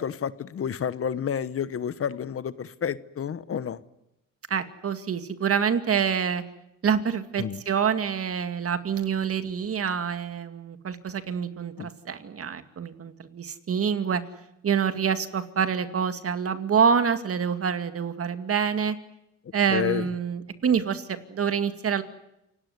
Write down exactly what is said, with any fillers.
il fatto che vuoi farlo al meglio, che vuoi farlo in modo perfetto o no? Ecco, sì, sicuramente la Mh. perfezione, la pignoleria è un qualcosa che mi Mh. contrassegna, ecco, mi contraddistingue. Io non riesco a fare le cose alla buona, se le devo fare le devo fare bene, Okay. ehm, e quindi forse dovrei iniziare a